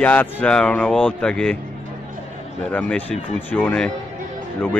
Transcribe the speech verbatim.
piazza una volta che verrà messo in funzione l'obelisco.